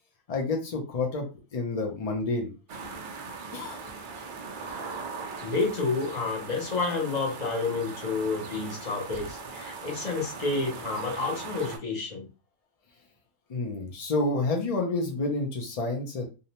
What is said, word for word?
I get so caught up in the mundane. Me too. Uh, that's why I love diving into these topics. It's an escape, uh, but also an education. Hmm. So, have you always been into science?